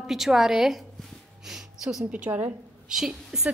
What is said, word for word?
picioare, sus în picioare și să